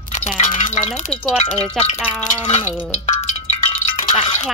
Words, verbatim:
chàng là nó cứ quạt ở chập đam ở tạ